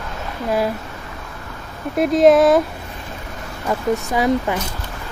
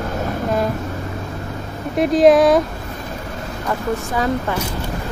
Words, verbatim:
Nah, itu dia. Aku sampai.